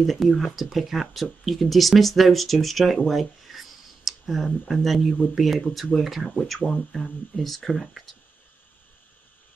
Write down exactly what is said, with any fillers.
that you have to pick out. So you can dismiss those two straight away, um, and then you would be able to work out which one um, is correct.